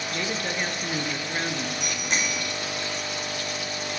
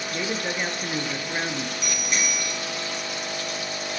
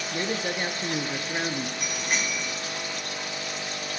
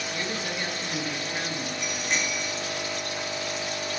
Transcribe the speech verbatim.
David dug out canoe with drowning.